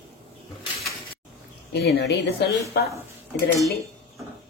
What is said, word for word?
ಇಲ್ಲಿ ನೋಡಿ, ಇದು ಸ್ವಲ್ಪ ಇದರಲ್ಲಿ